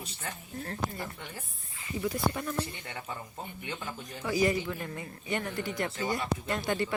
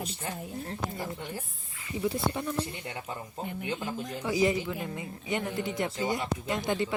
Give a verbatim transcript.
adik saya yang bagus. Ibu tuh siapa namanya? Sini daerah Parongpong. Beliau pernah kunjungan. Oh iya Ibu Neneng. Ya nanti di Japri ya. Yang tadi